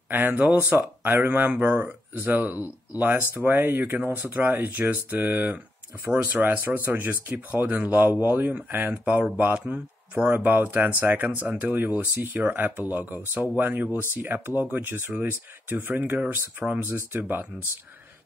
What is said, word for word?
And also I remember the last way you can also try is just uh, force restart, so just keep holding low volume and power button for about ten seconds until you will see here Apple logo. So when you will see Apple logo, just release two fingers from these two buttons.